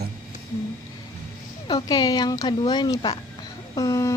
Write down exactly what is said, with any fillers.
Hmm. Oke, yang kedua nih Pak, eee